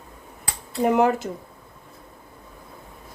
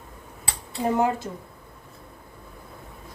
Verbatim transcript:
અને મરચું.